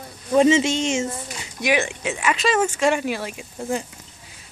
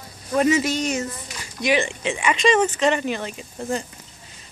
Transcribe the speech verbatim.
One of these. You're, it actually looks good on you, like it doesn't